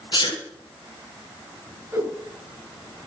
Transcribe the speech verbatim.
(no speech)